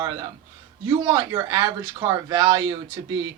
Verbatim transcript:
them. You want your average car value to be